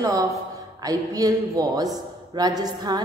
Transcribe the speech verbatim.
of I P L was Rajasthan